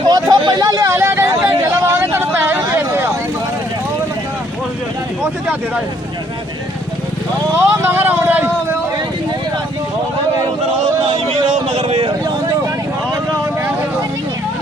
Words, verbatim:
ਉੱਥੋਂ ਪਹਿਲਾਂ ਲਿਆ ਲਿਆ ਕੇ ਘੰਟੇ ਲਵਾ ਕੇ ਤੈਨੂੰ ਪੈਸੇ ਵੀ ਦੇਦੇ ਆ ਉਸ ਜਾਦੇ ਦਾ ਉਹ ਮਗਰ ਆਉਂਦਾ ਉਧਰ ਉਹ ਭਾਈ ਵੀਰ ਮਗਰ ਵੇ